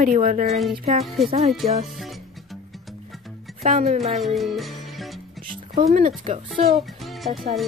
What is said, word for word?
Whether in these packs because I just found them in my room just a couple minutes ago. So that's how